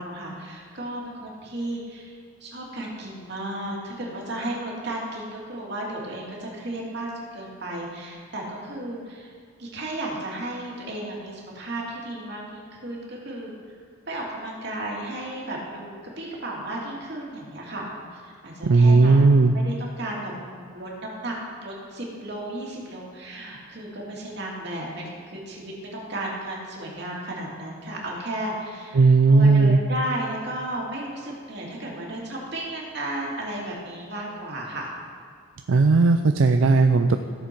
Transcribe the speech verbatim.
ค่ะ ก็เป็นคนที่ชอบการกินมาก ถ้าเกิดว่าจะให้งดการกิน ก็กลัวว่าเดี๋ยวตัวเองก็จะเครียดมากจนเกินไป แต่ก็คืออีแค่อยากจะให้ตัวเองอะมีสุขภาพที่ดีมากยิ่งขึ้น ก็คือไปออกกำลังกายให้แบบดูกระปรี้กระเปร่ามากยิ่งขึ้น อย่างเงี้ยค่ะ อาจจะอืแค่นั้น ไม่ม ได้ต้องการแบบ โอ้โฮ ลดน้ำหนัก ลด สิบ โล ยี่สิบ โล คือก็ไม่ใช่นางแบบ หมายถึงคือชีวิตไม่ต้องการการสวยงามขนาดนั้นค่ะ เอาแค่อืพอเดินม ได้ แล้วก็ไม่รู้สึกเหนื่อย ถ้าเกิดว่าเดินช็อปปิงนาน ๆ อะไรแบบนี้มากกว่าค่ะ อา เข้าใจได้ครับผม ต